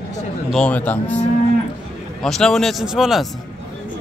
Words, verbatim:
Davom etamiz. Mashina bu nechinchi bolasi?